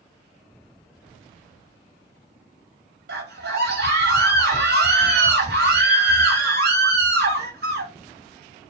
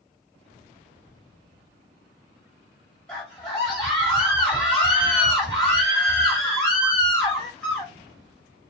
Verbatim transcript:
(no speech)